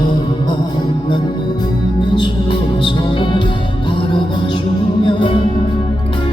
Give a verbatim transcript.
난 눈에 쳐서 바라봐주면